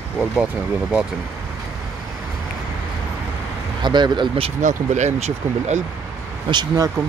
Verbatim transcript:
والباطنة دون باطنة. حبايب القلب ما شفناكم بالعين بنشوفكم بالقلب، ما شفناكم